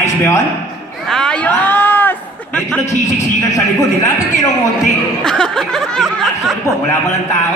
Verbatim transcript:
Ayos ba yun? Ayos! Medyo nagsisiksikan sa likod. Lapit kayo ng konti. Actually po, wala pa lang tao.